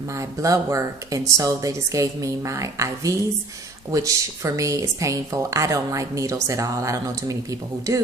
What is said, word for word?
my blood work, and so they just gave me my I Vs, which for me is painful. I don't like needles at all. I don't know too many people who do.